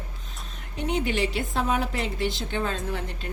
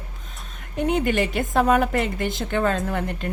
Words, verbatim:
ഇനി ഇതിലേക്ക് സവാള ഏകദേശമൊക്കെ വഴന്ന് വന്നിട്ടുണ്ട്.